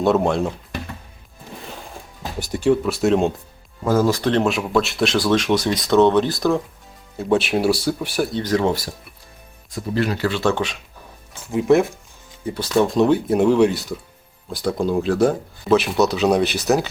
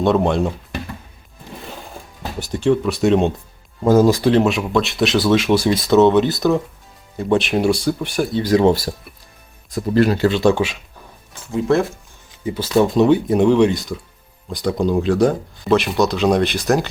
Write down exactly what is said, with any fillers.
нормально. Ось такий от простий ремонт. У мене на столі можна побачити те, що залишилося від старого варістора. Як бачите, він розсипався і взірвався. Запобіжник я вже також випаяв і поставив новий і новий варістор. Ось так воно виглядає. Бачимо, плата вже навіть чистенька.